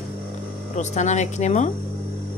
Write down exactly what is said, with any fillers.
Lo stane avec Clément?